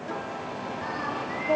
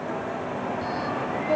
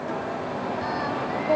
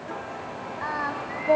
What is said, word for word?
(no speech)